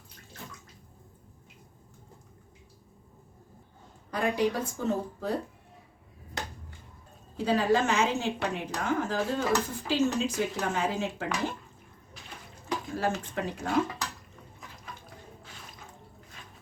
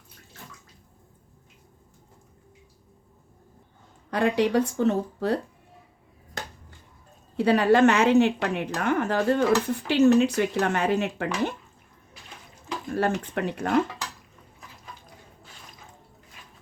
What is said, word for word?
அரை table spoon உப்பு. இதை நல்லா மேரினேட் பண்ணிடலாம். அதாவது ஒரு ஃபிஃப்டீன் மினிட்ஸ் வைக்கலாம் மேரினேட் பண்ணி. நல்லா மிக்ஸ் பண்ணிக்கலாம்.